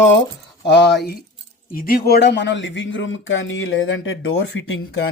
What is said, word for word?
ఇది కూడా మనం లివింగ్ రూమ్ కానీ లేదంటే డోర్ ఫిట్టింగ్ కానీ